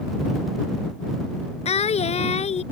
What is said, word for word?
Oh yeah.